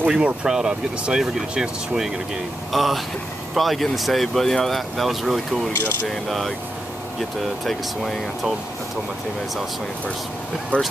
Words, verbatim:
What are you more proud of, getting a save or getting a chance to swing in a game? Uh, probably getting the save, but you know that that was really cool to get up there and uh, get to take a swing. I told I told my teammates I was swinging first first.